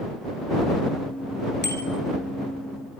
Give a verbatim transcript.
(no speech)